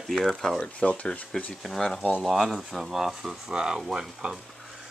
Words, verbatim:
The air-powered filters, because you can run a whole lot of them off of uh, one pump.